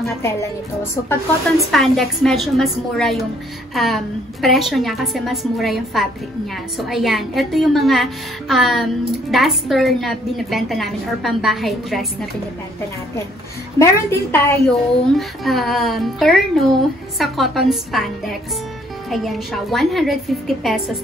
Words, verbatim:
mga tela nito. So, pag cotton spandex, medyo mas mura yung um, presyo niya kasi mas mura yung fabric niya. So, ayan. Ito yung mga um, duster na binibenta namin or pambahay dress na binibenta natin. Meron din tayong um, terno sa cotton spandex. Ayan siya. one hundred fifty pesos